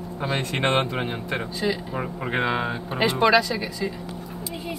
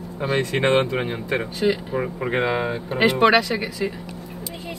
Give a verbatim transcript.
la medicina durante un año entero. Sí. Por, porque la espora... Espora sé que sí.